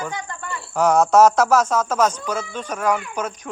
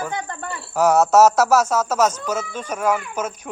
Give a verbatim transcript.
हा आता आता बस आता बस परत दुसरं राऊंड परत खेळू.